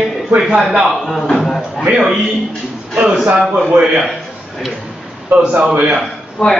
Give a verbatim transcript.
会看到没有一，二三会不会亮？二三会不会亮？会。